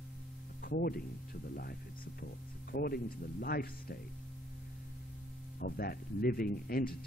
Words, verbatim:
according to the life it supports, according to the life state of that living entity.